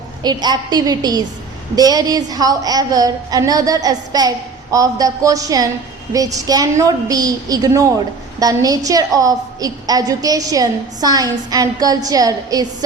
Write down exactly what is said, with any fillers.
its activities. There is, however, another aspect of the question which cannot be ignored. The nature of education, science and culture is